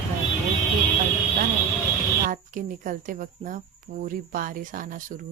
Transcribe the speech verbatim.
road के अचानक रात के निकलते वक्त ना पूरी बारिश आना शुरू